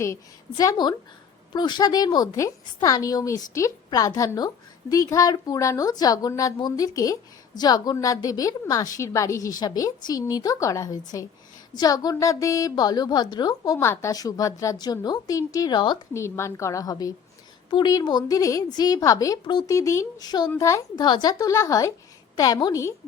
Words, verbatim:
যেমন প্রসাদের মধ্যে স্থানীয় মিষ্টির প্রাধান্য। দীঘার পুরানো জগন্নাথ মন্দিরকে জগন্নাথ দেবের মাসির বাড়ি হিসাবে চিহ্নিত করা হয়েছে। জগন্নাথ দেব, বলভদ্র ও মাতা সুভদ্রার জন্য তিনটি রথ নির্মাণ করা হবে। পুরীর মন্দিরে যেভাবে প্রতিদিন সন্ধ্যায় ধ্বজা তোলা হয়, তেমনি